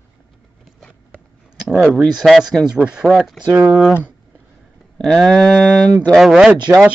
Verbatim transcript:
All right, Rhys Hoskins refractor. And all right, Josh